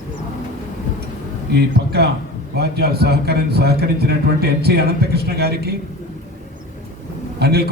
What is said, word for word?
ఈ పక్క వాద్య సహకరి సహకరించినటువంటి ఎన్సి అనంతకృష్ణ గారికి, అనిల్